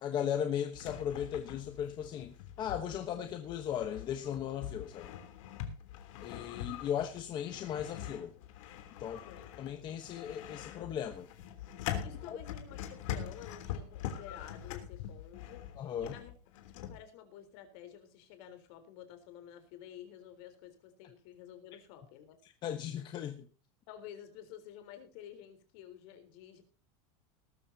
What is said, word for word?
a galera meio que se aproveita disso pra, tipo assim, ah, eu vou jantar daqui a duas horas, deixa o normal na fila, sabe? E, e eu acho que isso enche mais a fila. Então, também tem esse, esse problema. Isso talvez seja uma questão, eu não tinha considerado esse ponto. Uhum. E na realidade, parece uma boa estratégia você chegar no shopping, botar seu nome na fila e resolver as coisas que você tem que resolver no shopping, né? A dica aí. Talvez as pessoas sejam mais inteligentes que eu de